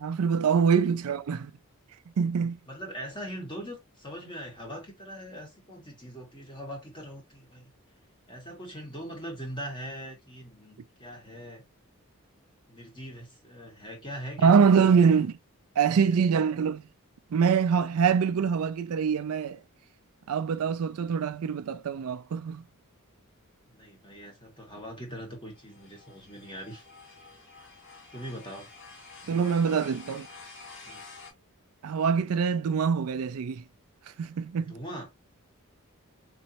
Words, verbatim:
हाँ फिर बताओ, वही पूछ रहा हूँ मैं। मतलब ऐसा हिंट दो जो समझ में आए। हवा की तरह है, ऐसी कौन सी चीज होती है जो हवा की तरह होती है भाई? ऐसा कुछ हिंट दो, मतलब जिंदा है कि क्या है? निर्जीव है, है क्या, है क्या हाँ चीज मतलब ऐसी? ये- ऐसी चीज है मतलब, मैं ह, है बिल्कुल हवा की तरह ही है मैं। आप बताओ, सोचो थोड़ा, फिर बताता हूँ मैं आपको। नहीं भाई, ऐसा तो हवा की तरह तो कोई चीज मुझे समझ में नहीं आ रही। तुम ही बताओ। चलो मैं बता देता हूँ। हम्म, हवा की तरह धुआं होगा जैसे कि। धुआं?